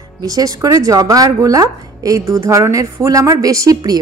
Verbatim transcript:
বিশেষ করে জবা আর গোলাপ এই দু ধরনের ফুল আমার বেশি প্রিয়।